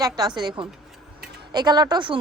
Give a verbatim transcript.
একটা আছে দেখুন, এই কালারটাও সুন্দর।